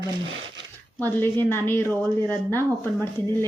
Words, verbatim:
ಬನ್ನಿ ಮೊದಲಿಗೆ ನಾನು ಈ ರೋಲ್ ಇರೋದನ್ನ ಓಪನ್ ಮಾಡ್ತೀನಿ.